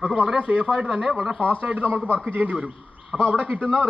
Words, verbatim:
നമുക്ക് വളരെ സേഫ് ആയിട്ട് തന്നെ വളരെ ഫാസ്റ്റ് ആയിട്ട് നമുക്ക് വർക്ക് ചെയ്യേണ്ടി വരും. അപ്പോൾ അവിടെ കിട്ടുന്ന